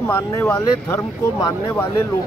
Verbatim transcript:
मानने वाले धर्म को मानने वाले लोग